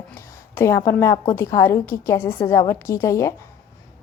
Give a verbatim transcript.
तो यहाँ पर मैं आपको दिखा रही हूँ कि कैसे सजावट की गई है।